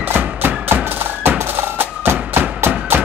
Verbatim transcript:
(no speech)